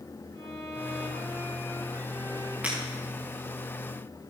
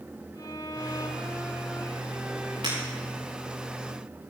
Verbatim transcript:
(no speech)